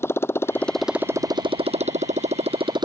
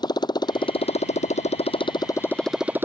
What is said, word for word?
(no speech)